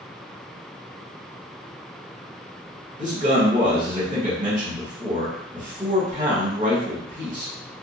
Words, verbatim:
This gun was, as I think I've mentioned before, a four-pound rifled piece.